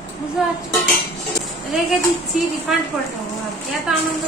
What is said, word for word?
বুঝতে পারছো? রেখে দিচ্ছি, রিফান্ড করে দেবো ভাবছি। এত আনন্দ